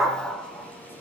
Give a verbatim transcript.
(no speech)